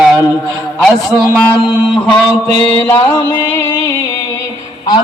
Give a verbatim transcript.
আসমান হতে নামে